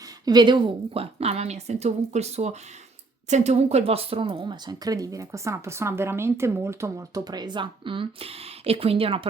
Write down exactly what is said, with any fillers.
Mi vede ovunque, mamma mia, sento ovunque il suo sento ovunque il vostro nome, cioè incredibile, questa è una persona veramente molto molto presa, mh? E quindi è una persona